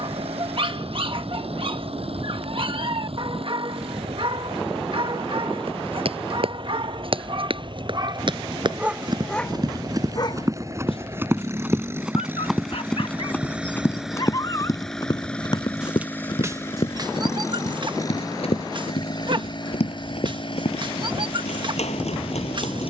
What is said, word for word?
(no speech)